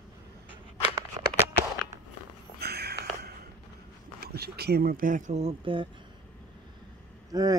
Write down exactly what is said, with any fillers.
Push the camera back a little bit. All right.